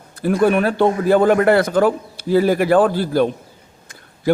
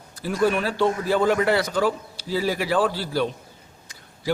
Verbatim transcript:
इनको इन्होंने तोप दिया, बोला बेटा ऐसा करो ये लेके जाओ और जीत लो।